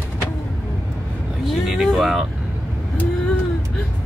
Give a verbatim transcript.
Like, you need to go out